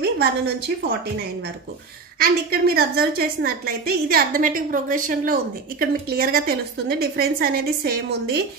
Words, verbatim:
One నుంచి forty nine వరకు. And ఇక్కడ మీరు అబ్జర్వ్ చేసినట్లయితే ఇది అర్థమెటిక్ ప్రోగ్రెషన్ లో ఉంది. ఇక్కడ మీకు క్లియర్ గా తెలుస్తుంది డిఫరెన్స్ అనేది సేమ్ ఉంది.